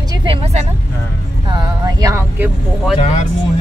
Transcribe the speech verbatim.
जी famous है ना। हाँ, यहाँ के बहुत